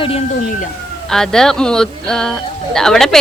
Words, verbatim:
അത് അവിടെ